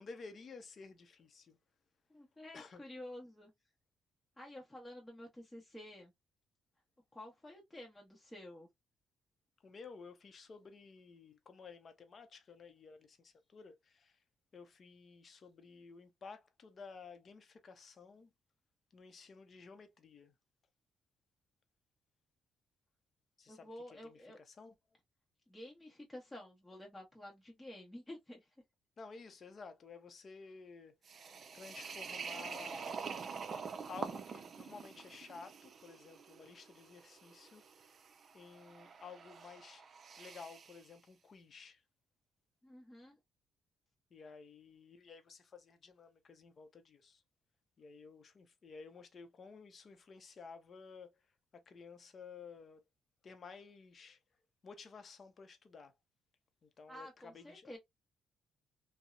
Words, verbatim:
deveria ser difícil. É curioso. Aí, eu falando do meu T C C, qual foi o tema do seu? O meu, eu fiz sobre, como é em matemática, né, e a licenciatura, eu fiz sobre o impacto da gamificação no ensino de geometria. Você Eu sabe o que vou, que é eu, eu, gamificação? gamificação, vou levar pro lado de game. Não, isso, exato. É você transformar algo que normalmente é chato, por exemplo, uma lista de exercício, em algo mais legal, por exemplo, um quiz. Uhum. E aí, e aí você fazer dinâmicas em volta disso. E aí eu, e aí eu mostrei o como isso influenciava a criança ter mais motivação para estudar. Então eu Ah, com acabei de, certeza.